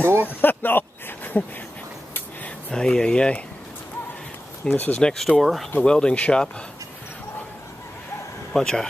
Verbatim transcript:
So? No. Ay, ay, ay. And this is next door, the welding shop. Bunch of